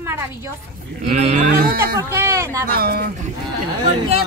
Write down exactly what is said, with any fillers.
Maravilloso. Mm. No me pregunte por qué, nada. No. ¿Por qué?